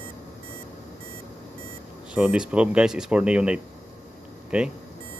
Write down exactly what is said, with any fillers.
So this probe guys is for neonate. Okay.